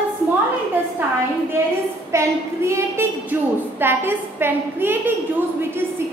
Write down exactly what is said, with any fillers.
Small intestine there is pancreatic juice, that is pancreatic juice which is